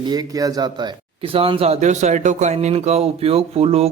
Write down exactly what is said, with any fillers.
लिए किया जाता है। किसान साथियों, साइटोकाइनिन का उपयोग फूलों